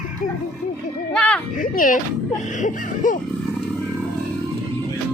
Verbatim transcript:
Nga! Nga!